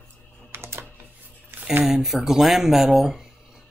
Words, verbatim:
And for glam metal,